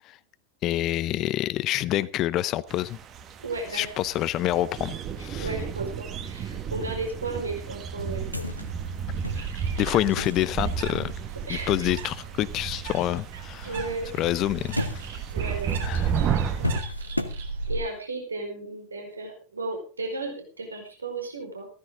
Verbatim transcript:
Et je suis deg que là c'est en pause. Je pense que ça va jamais reprendre. Des fois il nous fait des feintes, euh, il pose des trucs sur, euh, sur le réseau, mais... Et après, t'as fait... Bon, t'as fait du sport aussi ou pas?